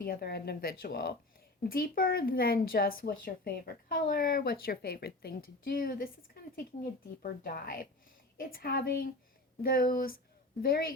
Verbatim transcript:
the other individual. Deeper than just what's your favorite color, what's your favorite thing to do. This is kind of taking a deeper dive. It's having those very